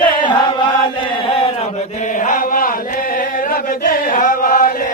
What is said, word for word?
हवाले रब दे हवाले रब दे हवाले।